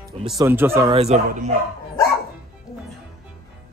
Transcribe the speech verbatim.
The sun just arrives over the mountain.